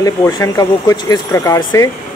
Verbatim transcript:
portion का वो कुछ इस प्रकार से